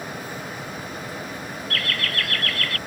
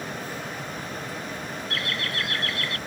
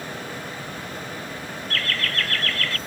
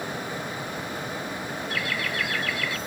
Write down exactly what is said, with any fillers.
(no speech)